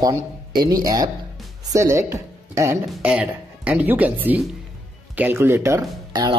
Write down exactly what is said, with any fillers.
on any app, select and add, and you can see calculator, add